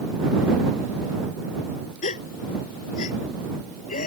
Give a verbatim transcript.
(no speech)